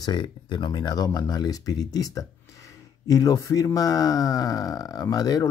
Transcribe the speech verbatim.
denominado Manual Espiritista. Y lo firma Madero.